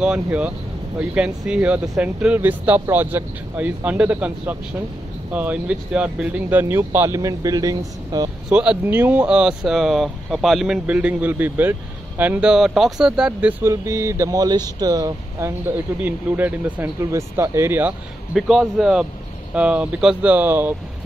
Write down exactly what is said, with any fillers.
On here, uh, you can see here the Central Vista project uh, is under the construction, uh, in which they are building the new Parliament buildings. Uh, so a new uh, uh, a Parliament building will be built, and the talks are that this will be demolished uh, and it will be included in the Central Vista area because uh, uh, because the